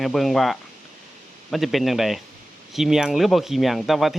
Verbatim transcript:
เบิ่งว่ามันจะเป็นยังไงขี้เมียงหรือบ่ขี้เมียงแต่ว่า